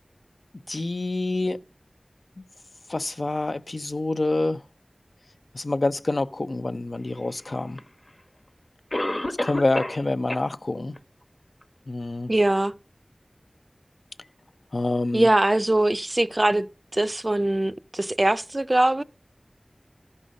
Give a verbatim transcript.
Die was war Episode muss mal ganz genau gucken, wann wann die rauskam. Das können wir ja können wir ja mal nachgucken. Mhm. Ja. Ähm Ja, also, ich sehe grade das von das erste, glaube